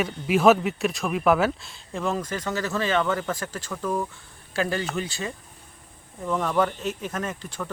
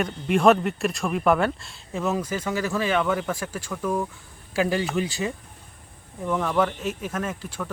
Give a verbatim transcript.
বৃহৎ বৃক্ষের ছবি পাবেন এবং সেই সঙ্গে দেখুন আবার এর পাশে একটা ছোট ক্যান্ডেল ঝুলছে এবং আবার এই এখানে একটি ছোট